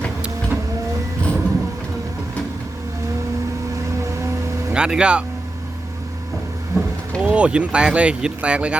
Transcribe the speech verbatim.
งานอีกแล้วโอ้หินแตกเลยหินแตกเลยงาน